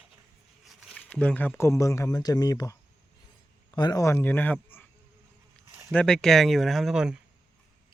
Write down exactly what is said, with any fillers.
เบิ้งครับกลมเบิ้งครับมันจะมีบ่อ่อนๆอยู่นะครับได้ไปแกงอยู่นะครับทุกคน